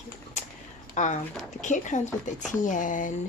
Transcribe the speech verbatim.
Um, the kit comes with a T N,